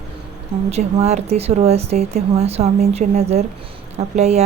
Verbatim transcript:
जेव्हा आरती सुरू असते तेव्हा स्वामींची नजर आपल्या या